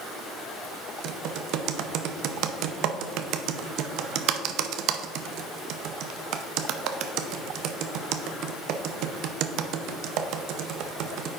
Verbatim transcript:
(no speech)